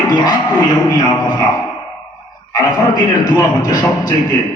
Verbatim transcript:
দোয়া করি উনি আবহা। আরাফার দিনের দোয়া হচ্ছে সবচেয়ে